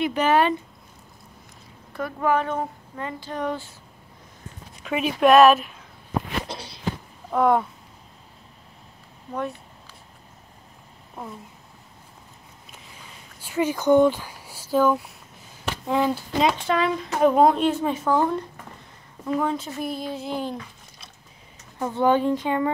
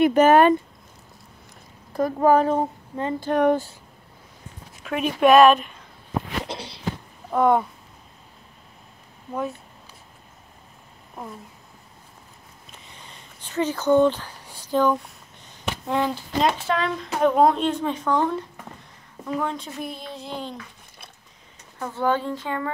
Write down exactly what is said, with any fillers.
pretty bad. Coke bottle, Mentos. It's pretty bad. Oh. Why? Um. It's pretty cold still. And next time I won't use my phone. I'm going to be using a vlogging camera.